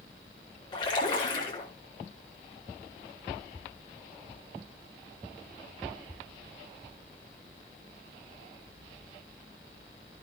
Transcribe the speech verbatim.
(no speech)